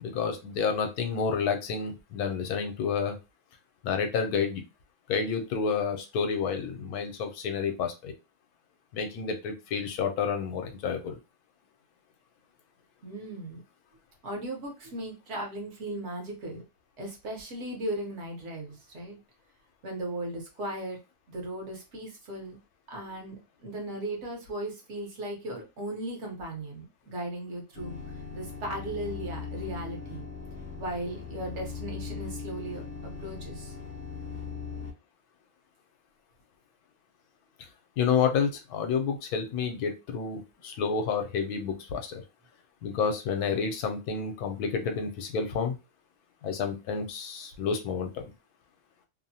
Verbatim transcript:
because they are nothing more relaxing than listening to a narrator guide you, guide you through a story while miles of scenery pass by, making the trip feel shorter and more enjoyable. Hmm. Audiobooks make traveling feel magical, especially during night drives, right? When the world is quiet, the road is peaceful, and the narrator's voice feels like your only companion, guiding you through this parallel rea- reality while your destination is slowly a- approaches. You know what else? Audiobooks help me get through slow or heavy books faster. Because when I read something complicated in physical form, I sometimes lose momentum.